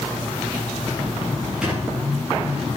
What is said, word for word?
(no speech)